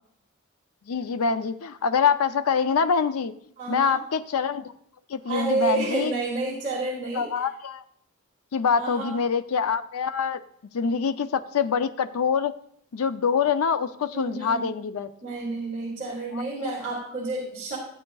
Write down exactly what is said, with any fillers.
जी, जी बहन जी। अगर आप ऐसा करेंगी ना बहन जी, मैं हाँ। आपके चरण धो के पीऊँगी बहन अरे जी। नहीं नहीं, चरण नहीं। सौभाग्य की बात हाँ होगी हाँ। मेरे कि आप मेरा जिंदगी की सबसे बड़ी कठोर जो डोर है ना उसको हम्म सुलझा हम्म। देंगी बहन जी। नहीं नहीं नहीं, चरण बहुत नहीं, मैं ही आप मुझे